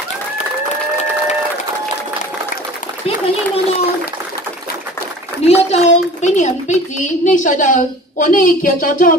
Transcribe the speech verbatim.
邊個應用呢？你要做俾人俾錢，你曉得我呢條做做。